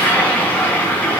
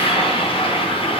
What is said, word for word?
(no speech)